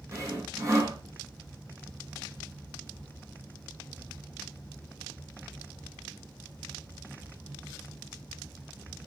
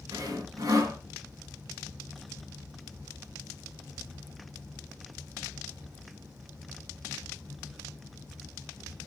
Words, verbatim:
(no speech)